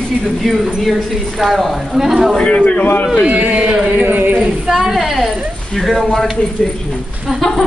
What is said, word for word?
See the view of the New York City skyline. No. You're going to take a lot of pictures. Yay. Excited. You're going to want to take pictures.